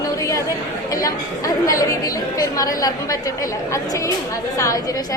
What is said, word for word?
Ignore ചെയ്യാതെ എല്ലാം അത് നല്ല രീതിയിൽ പെരുമാറാൻ എല്ലാവർക്കും പറ്റത്തില്ല. അത് ചെയ്യും, അത് സാഹചര്യം